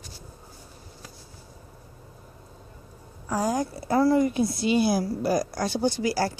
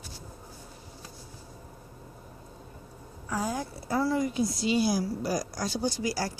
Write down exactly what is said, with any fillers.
I, I don't know if you can see him, but I'm supposed to be acting